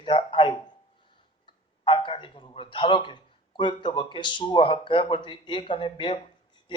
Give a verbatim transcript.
Data આવ્યો. આ કાર્ય કરવું પડે. ધારો કે કોઈક તબક્કે સુવાહક કયા પરથી એક અને બે